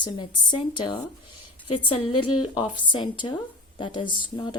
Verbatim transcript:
approximate center. If it's a little off center, that is not a